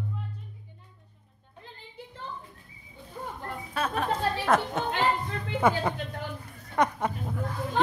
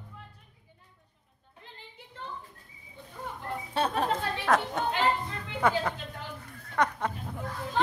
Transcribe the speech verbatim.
Wala na dito.